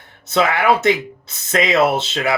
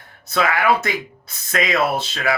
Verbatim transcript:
So I don't think sales should